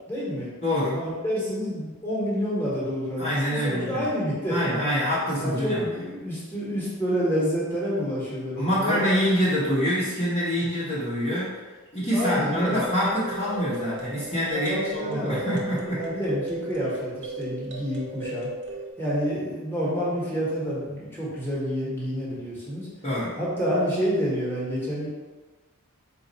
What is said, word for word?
değil mi? Doğru. Yani dersiniz on milyonla da doldurabilirsiniz. Aynen öyle. Aynı miktar. Aynen aynen haklısın hocam. Üst, üst böyle lezzetlere bulaşıyor. Makarna yiyince de doyuyor, İskender yiyince de doyuyor. İki saat sonra da farklı kalmıyor zaten. İskender yiyince yani diyelim ki kıyafet, işte giyim, kuşam. Yani normal bir fiyata da çok güzel giyinebiliyorsunuz. Evet. Hatta hani şey deniyor, ben geçen